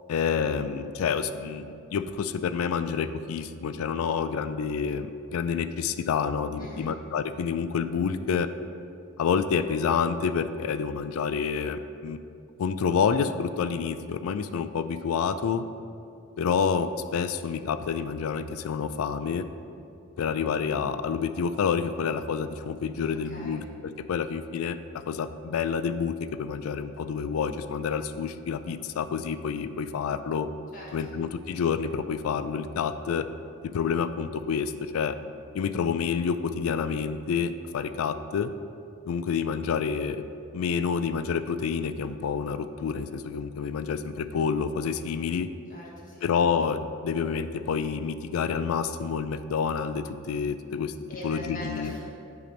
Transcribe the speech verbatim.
Ehm, cioè, o s mhmm, io fosse per me mangerei pochissimo, cioè non ho grandi grande necessità, no, di di Mh-mh. mangiare. Quindi comunque il bulk a volte è pesante perché devo mangiare, mhmm, controvoglia, soprattutto all'inizio. Ormai mi sono un po' abituato, però spesso mi capita di mangiare anche se non ho fame, per arrivare a all'obiettivo calorico e quella è la cosa, diciamo, peggiore del bulk, Okay. perché poi alla fin fine la cosa bella del bulk è che puoi mangiare un po' dove vuoi, cioè se vuoi andare al sushi, la pizza, così puoi puoi farlo. Ovviamente Certo. non tutti i giorni, però puoi farlo. Il cut, il problema è appunto questo, cioè io mi trovo meglio quotidianamente a fare cut, comunque devi mangiare meno, devi mangiare proteine, che è un po' una rottura, nel senso che comunque devi mangiare sempre pollo, cose simili, Certo, sì. però devi ovviamente poi mitigare al massimo il McDonald's e tutte tutte queste Sì, è tipologie vero. di